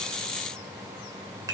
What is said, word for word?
(no speech)